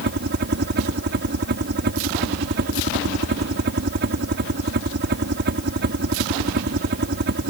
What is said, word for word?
(no speech)